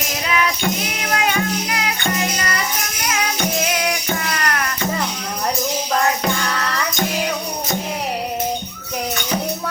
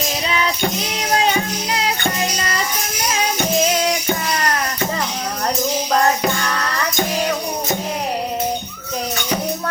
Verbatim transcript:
तेरा शिव हमने कैलाश में देखा डमरू बजाते हुए